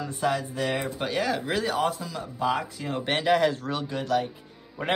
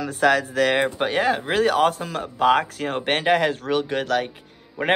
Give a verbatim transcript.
on the sides there. But yeah, really awesome box. You know, Bandai has real good, like,